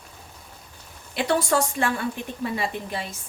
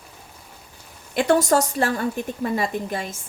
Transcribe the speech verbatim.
Itong sauce lang ang titikman natin guys.